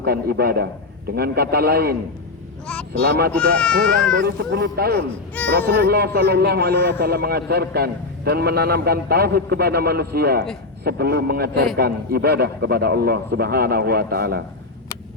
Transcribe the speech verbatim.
ibadah. Dengan kata lain, selama tidak kurang dari sepuluh tahun Rasulullah Shallallahu Alaihi Wasallam mengajarkan dan menanamkan tauhid kepada manusia sebelum mengajarkan ibadah kepada Allah Subhanahu Wa Taala.